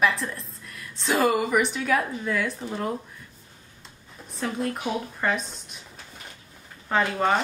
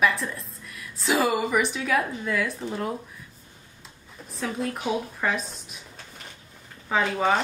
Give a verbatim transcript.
back to this. So first we got this, the little Simply Cold Pressed body wash.